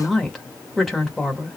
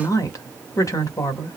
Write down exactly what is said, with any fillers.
night," returned Barbara.